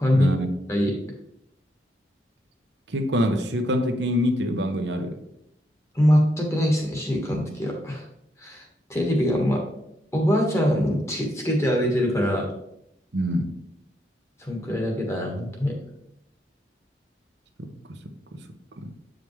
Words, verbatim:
最近うん。がいい。結構なんか習慣的に見てる番組ある。全くないですね、習慣的は。テレビが、まあ、おばあちゃんにつつけてあげてるから、うん。そんくらいだけだな、本当に。そっかそっかそっか。